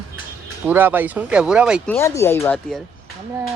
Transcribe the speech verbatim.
પૂરાભાઈ શું કે પૂરાભાઈ ક્યાંથી આવ્યા અત્યારે?